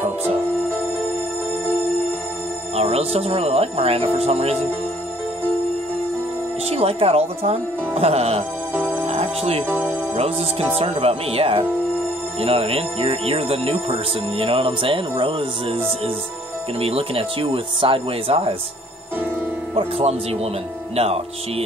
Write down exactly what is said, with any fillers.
Hope so. Oh, Rose doesn't really like Miranda for some reason. Is she like that all the time? Actually, Rose is concerned about me, yeah. You know what I mean? You're you're the new person, you know what I'm saying? Rose is, is gonna be looking at you with sideways eyes. What a clumsy woman. No, she